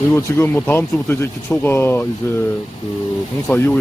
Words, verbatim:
그리고 지금 뭐 다음 주부터 이제 기초가 이제 그 공사 이후에